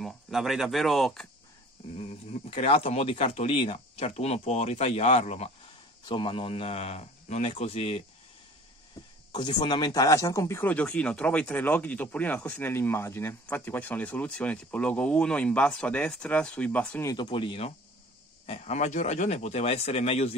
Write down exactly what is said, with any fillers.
L'avrei davvero creato a mo' di cartolina. Certo, uno può ritagliarlo, ma insomma non, non è così, così fondamentale. Ah, c'è anche un piccolo giochino, trova i tre loghi di Topolino nascosti nell'immagine. Infatti qua ci sono le soluzioni, tipo logo uno in basso a destra sui bastoni di Topolino. Eh, a maggior ragione poteva essere meglio sviluppato.